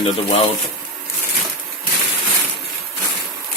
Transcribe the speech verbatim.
end of the world.